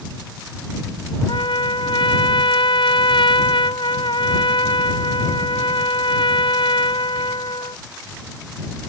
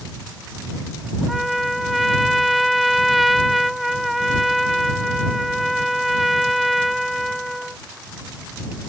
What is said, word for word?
(no speech)